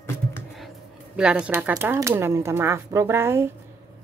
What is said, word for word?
Bila ada salah kata, Bunda minta maaf, Bro Bray.